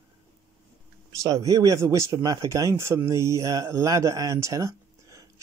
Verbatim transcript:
So here we have the Whisper map again from the uh, ladder antenna.